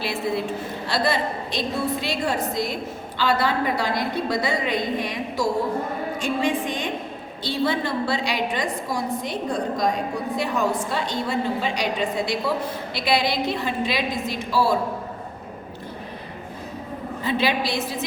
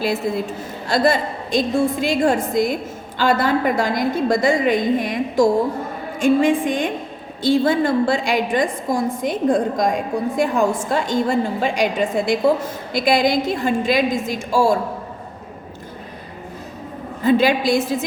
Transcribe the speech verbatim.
Place visit. अगर एक दूसरे घर से आदान प्रदान यानी कि बदल रही हैं तो इनमें से इवन नंबर एड्रेस कौन से घर का है, कौन से हाउस का इवन नंबर एड्रेस है। देखो ये कह रहे हैं कि हंड्रेड विजिट और हंड्रेड प्लेस विजिट